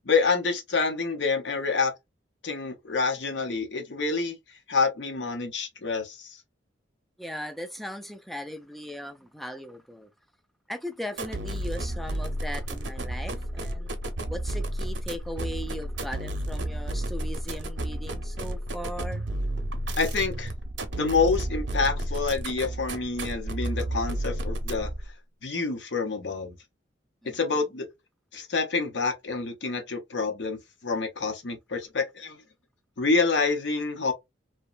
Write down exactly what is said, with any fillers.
By understanding them and reacting rationally, it really helped me manage stress. Yeah, that sounds incredibly uh, valuable. I could definitely use some of that in my life. And what's the key takeaway you've gotten from your Stoicism reading so far? I think the most impactful idea for me has been the concept of the view from above. It's about the stepping back and looking at your problem from a cosmic perspective, realizing how